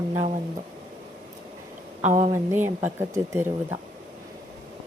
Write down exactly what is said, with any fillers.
ஒன்றா வந்தோம். அவன் வந்து என் பக்கத்து தெருவு தான்.